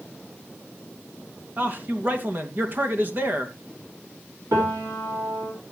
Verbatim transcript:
Ah, you rifleman, your target is there.